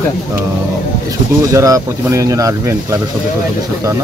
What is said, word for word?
শুধু যারা প্রতিমা নিরঞ্জনে আসবেন ক্লাবের সদস্য সদস্য তা না,